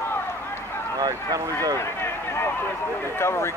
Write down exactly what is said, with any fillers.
All right, penalty's over. Recover, recover.